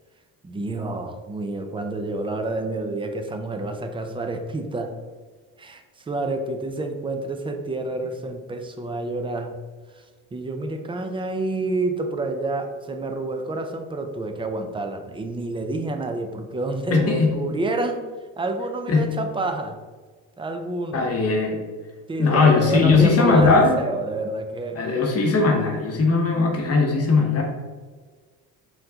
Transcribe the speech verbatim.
Dios mío, cuando llegó la hora del mediodía que esa mujer va a sacar su arepita, su arepita y se encuentra ese tierra, se empezó a llorar. Y yo, mire, calladito por allá, se me arrugó el corazón, pero tuve que aguantarla. Y ni le dije a nadie, porque donde me descubrieran, alguno me iba a echar paja. Alguno. Ay, eh. Sí, no, yo sí, yo sí hice maldad. De verdad que... Yo sí hice maldad, yo sí no me voy a quejar, yo sí hice maldad.